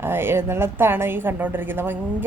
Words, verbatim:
എഴുന്നള്ളത്താണ് ഈ കണ്ടുകൊണ്ടിരിക്കുന്നത്. ഭയങ്കര